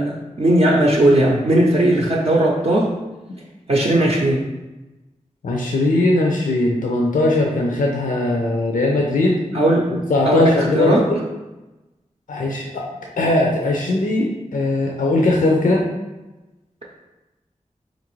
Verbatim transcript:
مين يا عم مشهور يعني؟ مين الفريق اللي خد دوري ابطال ألفين وعشرين؟ عشرين عشرين تمنتاشر كان خدها ريال مدريد. هقول هقول لك تسعتاشر اختيارات. ليفربول. عش... عشرين دي آه، اقول كده اختيارات كده.